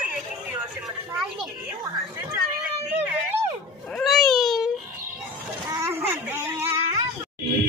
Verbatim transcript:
किसी और से मदद लेने के लिए वहाँ से जाने लगती है। नहीं